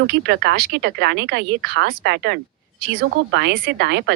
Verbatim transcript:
क्योंकि प्रकाश के टकराने का ये खास पैटर्न चीजों को बाएं से दाएं